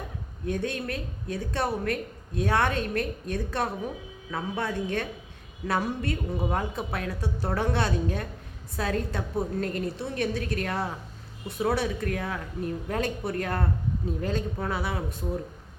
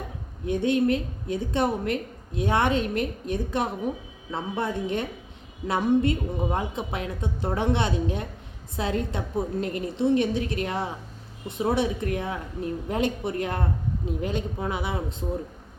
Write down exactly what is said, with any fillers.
எதையுமே எதுக்காகவுமே யாரையுமே எதுக்காகவும் நம்பாதீங்க. நம்பி உங்கள் வாழ்க்கை பயணத்தை தொடங்காதீங்க. சரி தப்பு, இன்றைக்கி நீ தூங்கி எந்திரிக்கிறியா, உசுரோடு இருக்கிறியா, நீ வேலைக்கு போறியா, நீ வேலைக்கு போனால் தான் உனக்கு சோறு.